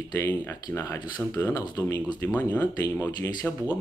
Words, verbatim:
tem aqui na Rádio Santana, aos domingos de manhã, tem uma audiência boa.